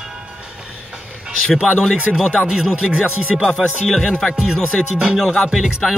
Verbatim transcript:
Je fais pas dans l'excès de vantardise, donc l'exercice est pas facile. Rien de factice dans cette idylle, le rap et l'expérience.